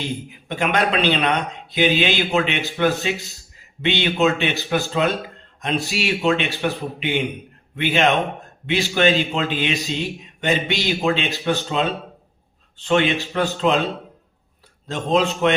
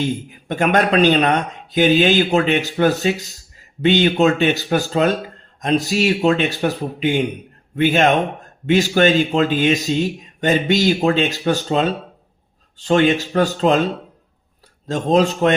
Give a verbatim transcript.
இப்போ கம்பேர் பண்ணிங்கன்னா here a equal to x plus six, b equal to x plus twelve and c equal to x plus fifteen. We have b square equal to ac where b equal to x plus twelve. So x plus twelve the whole square